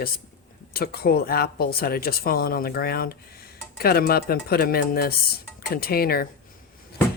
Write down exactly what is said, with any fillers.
Just took whole apples that had just fallen on the ground, cut them up and put them in this container.